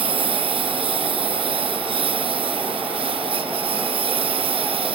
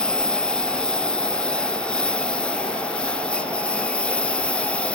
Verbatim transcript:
(no speech)